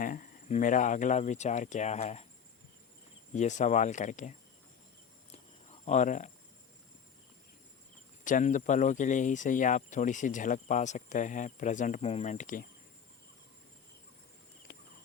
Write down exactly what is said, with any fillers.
मेरा अगला विचार क्या है, ये सवाल करके, और चंद पलों के लिए ही सही आप थोड़ी सी झलक पा सकते हैं प्रेजेंट मोमेंट की।